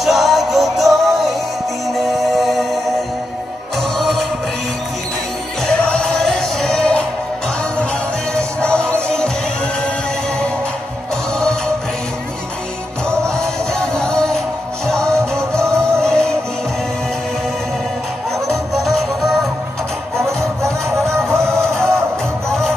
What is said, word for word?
স্বাগত এই দিনে ও পৃথিবী এবার এসে বাংলাদেশ নজিরে ও পৃথিবী তোমায় জানাই স্বাগত এই দিনে